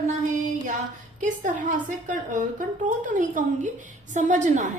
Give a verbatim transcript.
करना है या किस तरह से कंट्रोल तो नहीं कहूंगी, समझना है।